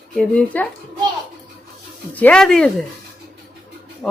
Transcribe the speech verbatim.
কে দিয়েছে? জ্যা দিয়েছে।